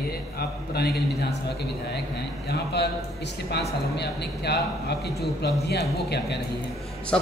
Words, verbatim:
ये आप रानीगंज विधानसभा के विधायक हैं, यहाँ पर पिछले पाँच सालों में आपने क्या, आपकी जो उपलब्धियाँ हैं वो क्या क्या रही हैं? सब